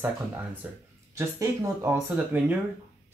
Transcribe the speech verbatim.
second answer. Just take note also that when you're